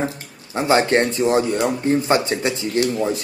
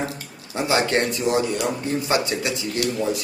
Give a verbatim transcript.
等塊鏡照我楊劍忽值得自己愛。